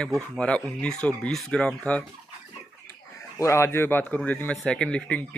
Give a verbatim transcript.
वो हमारा उन्नीस सौ बीस ग्राम था। और आज बात करूँ यदि मैं सेकंड लिफ्टिंग